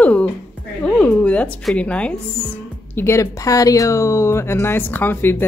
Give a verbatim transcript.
Ooh, Very nice. Ooh, that's pretty nice. Mm-hmm. You get a patio, a nice comfy bed.